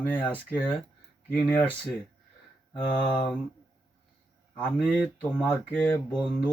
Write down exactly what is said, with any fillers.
আমি আজকে কি নিয়ে আসছি, আমি তোমাকে বন্ধু